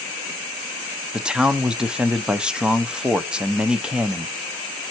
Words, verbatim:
The town was defended by strong forts and many cannon.